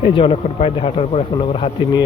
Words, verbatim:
এই যে অনেকক্ষণ পায়ে হাঁটার পর এখন আবার হাতি নিয়ে